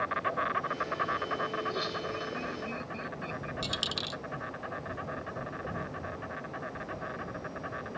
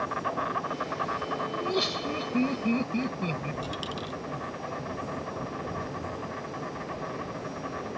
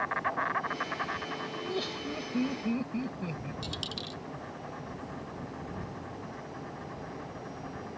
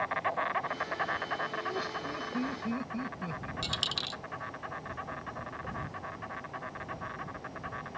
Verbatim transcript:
(no speech)